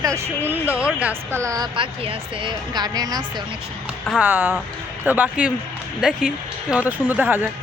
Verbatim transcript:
এটা সুন্দর গাছপালা পাখি আছে গার্ডেন আছে অনেক সুন্দর। হ্যাঁ তো বাকি দেখি কত সুন্দর দেখা যায়।